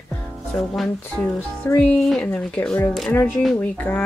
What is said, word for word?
So one, two, three, and then we get rid of the energy. We got